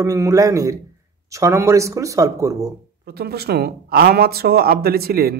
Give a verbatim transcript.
মূল্যায়নের ছ নম্বর school solve করব। প্রথম প্রশ্ন, আহমদ শাহ আব্দালী ছিলেন